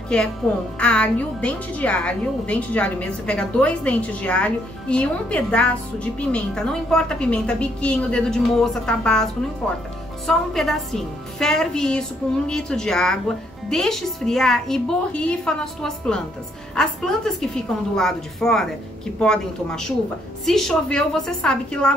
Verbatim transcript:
que é com alho, dente de alho, o dente de alho mesmo, você pega dois dentes de alho e um pedaço de pimenta, não importa a pimenta, biquinho, dedo de moça, tabasco, não importa, só um pedacinho. Ferve isso com um litro de água, deixa esfriar e borrifa nas tuas plantas. As plantas que ficam do lado de fora, que podem tomar chuva, se choveu, você sabe que lá